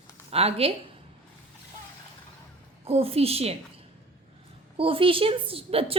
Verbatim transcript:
आगे coefficient, coefficients बच्चों